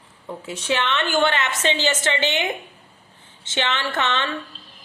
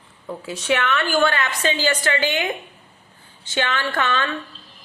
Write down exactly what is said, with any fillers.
Okay, Shayan, you were absent yesterday. Shayan Khan.